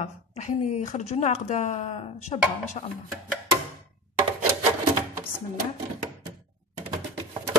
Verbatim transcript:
راح يخرجوا لنا عقده شابه ما شاء الله. بسم الله.